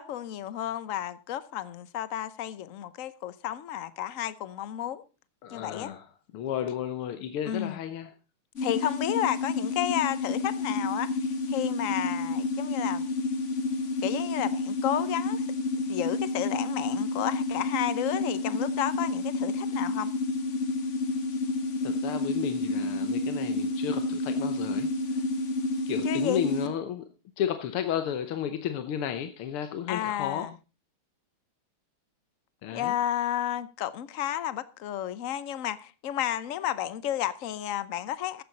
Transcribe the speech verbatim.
phương nhiều hơn và góp phần, sao ta, xây dựng một cái cuộc sống mà cả hai cùng mong muốn, như vậy á. À, đúng rồi, đúng rồi, đúng rồi, ý kiến này rất là Ừm. hay nha. Thì không biết là có những cái, a, thử thách nào á, khi mà, giống như là, kiểu giống như là, bạn cố gắng s giữ cái sự lãng mạn của cả hai đứa thì trong lúc đó có những cái thử thách nào hông? Thật ra với mình thì là mấy cái này mình chưa gặp thử thách bao giờ ấy. Kiểu, Chưa tính gì? mình nó chưa gặp thử thách bao giờ trong mấy cái trường hợp như này ấy, thành ra cũng hơi khó. À. Đấy. Yeah, cũng khá là mắc cười ha, nhưng mà nhưng mà nếu mà bạn chưa gặp thì, à, bạn có thấy